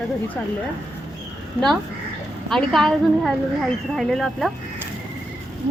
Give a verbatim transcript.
घरी चाललोय ना. आणि काय अजून घ्यायला घ्यायचं राहिलेलं आपलं